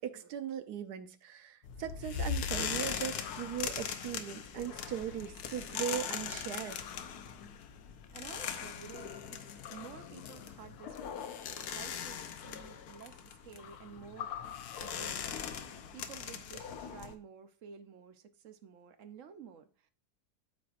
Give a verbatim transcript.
external events. Success and failure just give you experience and stories to grow and share. And honestly, you know, the more we work hard this way, life will seem less scary and more exciting. People will just try more, fail more, success more, and learn more.